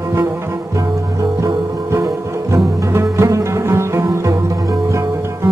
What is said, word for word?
(no speech)